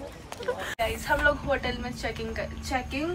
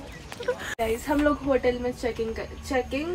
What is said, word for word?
guys हम लोग hotel में चेकिंग चेकिंग